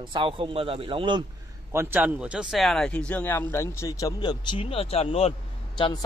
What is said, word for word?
sau không bao giờ bị lóng lưng. Con trần của chiếc xe này thì riêng em đánh chấm điểm chín ở trần luôn. Trần